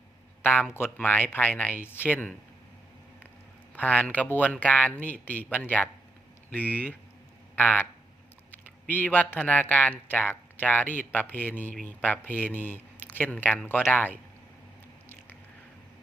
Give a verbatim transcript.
ตามกฎหมายภายในเช่นผ่านกระบวนการนิติบัญญัติหรืออาจวิวัฒนาการจากจารีตประเพณีประเพณีเช่นกันก็ได้